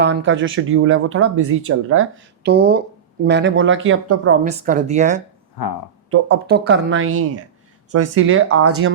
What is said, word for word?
plan का जो schedule है वो थोड़ा बिजी चल रहा है, तो मैंने बोला कि अब तो प्रॉमिस कर दिया है, हाँ तो अब तो करना ही है, सो इसीलिए आज ही हम